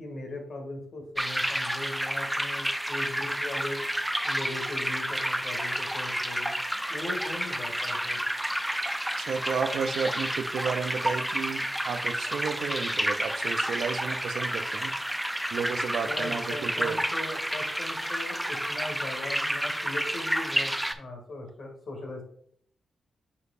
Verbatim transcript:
कि मेरे प्रॉब्लम्स को सुने, समझे, मैं अपने फेसबुक वाले लोगों को यूज़ अपने प्रॉब्लम को सॉल्व करूँ, वो कौन बताता है? अच्छा, तो आप वैसे अपने खुद के बारे में बताइए कि आप एक्सट्रोवर्ट हैं या इंट्रोवर्ट? आप सोशलाइज होना पसंद करते हैं, लोगों से बात करना, ऐसे खुद को? मैं तो बचपन से इतना ज़्यादा मैं सिलेक्टिवली सोशलाइज